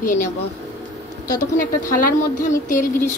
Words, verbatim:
ধুয়ে নেব। ততক্ষণ একটা থালার মধ্যে আমি তেল গ্রিস